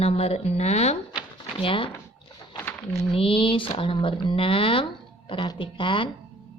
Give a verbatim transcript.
Nomor enam ya. Ini soal nomor enam. Perhatikan.